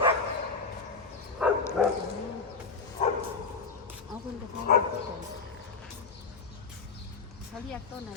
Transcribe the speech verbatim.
เอาคุณจะเขาเขาเรียกต้นอะไร